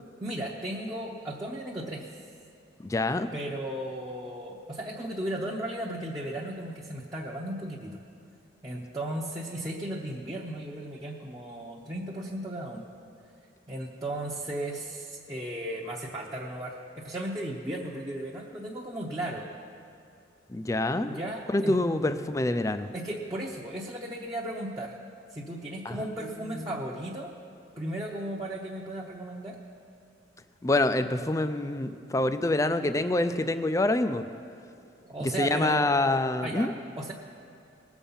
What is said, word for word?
Mira, tengo, actualmente tengo tres, ¿Ya? pero, o sea, es como que tuviera dos en realidad porque el de verano como que se me está acabando un poquitito. Entonces, y sé que los de invierno yo creo que me quedan como treinta por ciento cada uno. Entonces, eh, me hace falta renovar, especialmente de invierno, porque de verano lo tengo como claro. ¿Ya? ¿Cuál Ya, es tu En- perfume de verano? es que por eso, eso es lo que te quería preguntar. Si tú tienes como un Ah. perfume favorito, primero como para que me puedas recomendar. Bueno, el perfume mm, favorito de verano que tengo es el que tengo yo ahora mismo, O que se sea, el... llama... Ah, ¿Mm? ya. O sea,